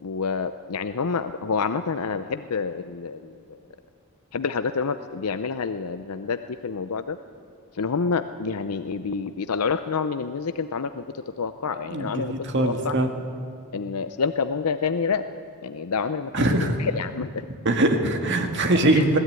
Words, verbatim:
ويعني هم هو عامةً أنا باحب ال باحب الحاجات اللي هم بس بيعملها ال الباندات دي في الموضوع ده، في إن هم يعني بي بيطلّعوا لك نوع من الmusic أنت عمرك ما كنت تتوقعه، يعني أنا عمري ما أكيد كنت خالص أتوقع فعلًا. إن إسلام كابونجا يغني راب، يعني ده عمري ما كنت أتخيل عامةً. شيء